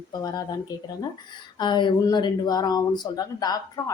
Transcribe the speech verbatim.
இப்போ வராதான்னு கேட்குறாங்க. இன்னும் ரெண்டு வாரம் ஆகும்னு சொல்கிறாங்க. டாக்டரும்